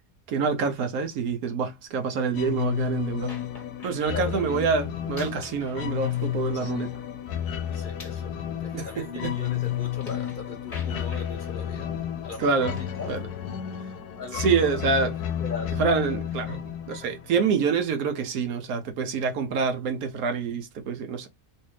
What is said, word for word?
que no alcanzas, ¿sabes? Y dices, buah, es que va a pasar el día y me voy a quedar endeudado. Bueno, si no alcanzo me voy, a, me voy al casino, ¿no? Y me lo gasto todo en la ruleta. Sí, eso. mil millones es mucho para gastarte tu culo en un solo día. Claro, claro. Sí, o sea, que fueran, claro, no sé, cien millones yo creo que sí, ¿no? O sea, te puedes ir a comprar veinte Ferraris, te puedes ir, no sé.